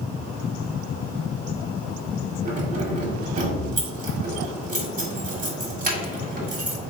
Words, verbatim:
(no speech)